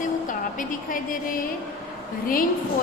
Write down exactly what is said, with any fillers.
वो कहाँ पे दिखाई दे रहे हैं? रेनफॉल